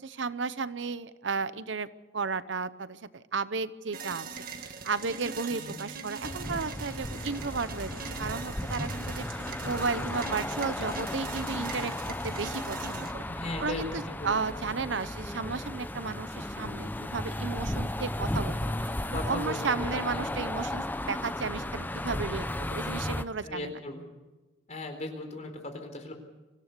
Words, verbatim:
যে সামনাসামনি আ interact করাটা, তাদের সাথে আবেগ যেটা আছে, আবেগের বহিঃপ্রকাশ করা। এখনকার বাচ্চারা introvert হয়ে গেছে। কারণ হচ্ছে তারা কিন্তু যে মোবাইল কিংবা ভার্চুয়াল জগতেই কিন্তু interact করতে বেশি পছন্দ করে। হ্যাঁ, ওরা এটা কিন্তু এটা ঠিক আ বলেছেন। জানে না সে সামনাসামনি একটা মানুষের সামনে কিভাবে ইমোশন দিয়ে কথা বলতে হয়। কথা অন্য বলতে হয়। সামনের মানুষটা ইমোশনস দেখাচ্ছে আমি সেটাতে কিভাবে রিঅ্যাক্ট করব। এই জিনিসটা কিন্তু ওরা জানে react না করব। এখন। হ্যাঁ, বেশ গুরুত্বপূর্ণ একটা কথা কিন্তু আসলে